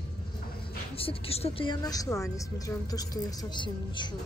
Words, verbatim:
Все-таки что-то я нашла, несмотря на то, что я совсем ничего.